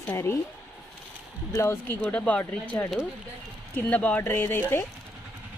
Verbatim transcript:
Sorry బ్లౌజ్కి కూడా border ఇచ్చాడు. కింద బార్డర్ ఏదైతే